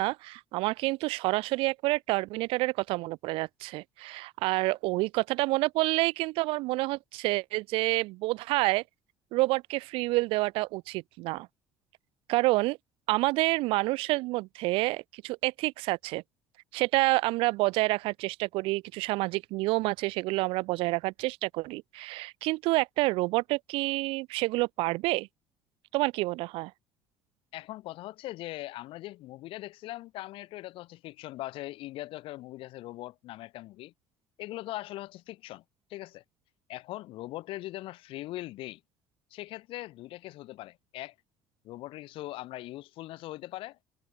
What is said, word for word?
আমার কিন্তু সরাসরি একবারে টার্মিনেটরের কথা মনে পড়ে যাচ্ছে। আর ওই কথাটা মনে পড়লেই কিন্তু আমার মনে হচ্ছে যে বোধহয় রোবটকে ফ্রি উইল দেওয়াটা উচিত না। কারণ আমাদের মানুষের মধ্যে কিছু এথিক্স আছে, সেটা আমরা বজায় রাখার চেষ্টা করি, কিছু সামাজিক নিয়ম আছে সেগুলো আমরা বজায় রাখার চেষ্টা করি। কিন্তু একটা রোবট কি সেগুলো পারবে? তোমার কি মনে হয়? এখন কথা হচ্ছে যে আমরা যে মুভিটা দেখছিলাম টার্মিনেটর, এটা তো হচ্ছে ফিকশন, বা হচ্ছে ইন্ডিয়াতে একটা মুভি আছে রোবট নামে একটা মুভি, এগুলো তো আসলে হচ্ছে ফিকশন। ঠিক আছে, এখন রোবটের যদি আমরা ফ্রি উইল দেই, সেক্ষেত্রে দুইটা কেস হতে পারে। এক, রোবটের কিছু আমরা ইউজফুলনেসও হইতে পারে,